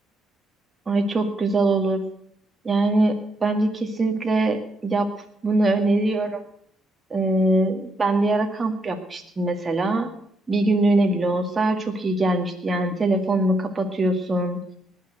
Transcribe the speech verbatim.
Ay çok güzel olur. Yani bence kesinlikle yap. Bunu öneriyorum. Ee, ben bir ara kamp yapmıştım mesela. Bir günlüğüne bile olsa çok iyi gelmişti. Yani telefonunu kapatıyorsun.